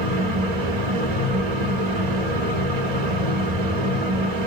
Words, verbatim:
(no speech)